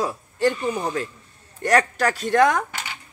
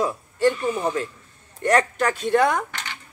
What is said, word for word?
এরকম হবে একটা ক্ষীরা